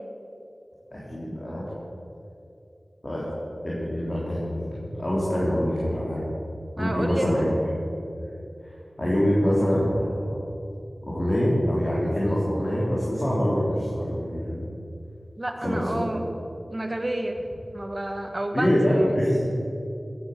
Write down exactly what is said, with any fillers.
أكيد آه. طيب ال يبقى كان أول سؤال أقول لك على حاجة. أنتِ هقول لي انت. مثلًا هاجيب لِك مثلًا أغنية أو يعني كلمة في أغنية بس دي صعبة أوي مش هتعرفي تجيبيها. لا انا أسألِك سؤال اه انا غبية، ما ب... او ليه بنسى يعني. لأ؟